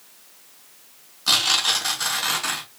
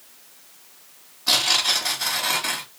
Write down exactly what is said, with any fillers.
(no speech)